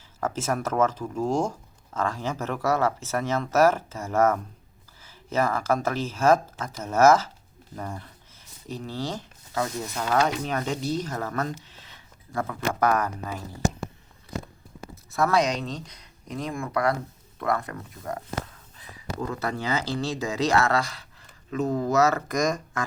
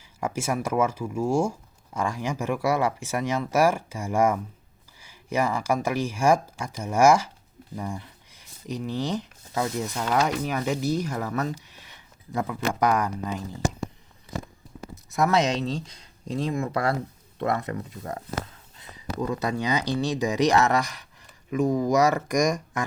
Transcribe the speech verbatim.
lapisan terluar dulu, arahnya baru ke lapisan yang terdalam. Yang akan terlihat adalah, nah ini kalau tidak salah ini ada di halaman delapan puluh delapan. Nah ini sama ya, ini ini merupakan tulang femur juga. Urutannya ini dari arah luar ke arah